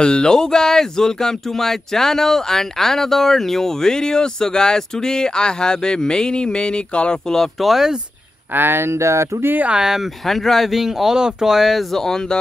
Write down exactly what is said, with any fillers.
Hello guys, welcome to my channel and another new video. So guys, today I have a many many colorful of toys, and uh, today I am hand driving all of toys on the